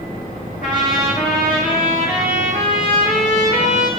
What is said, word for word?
(no speech)